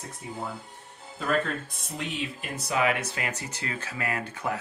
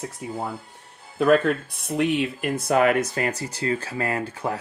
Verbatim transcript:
sixty-one. The record sleeve inside is fancy too, Command Classic.